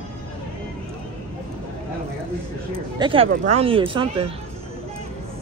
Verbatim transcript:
They could have a brownie or something.